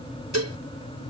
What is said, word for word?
(no speech)